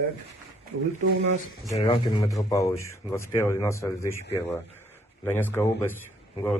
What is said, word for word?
Так, кто у нас? Деревянкин Митрофанович, двадцать первое двенадцатое две тысячи первого. Донецкая область, город